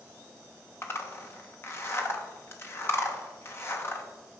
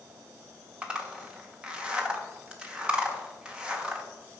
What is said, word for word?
(no speech)